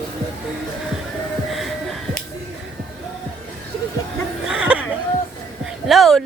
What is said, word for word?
Low.